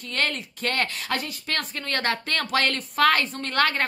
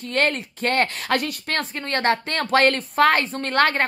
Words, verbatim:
que ele quer. A gente pensa que não ia dar tempo, aí ele faz um milagre